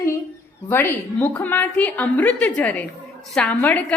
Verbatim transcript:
વળી મુખમાંથી અમૃત ઝરે, સામળ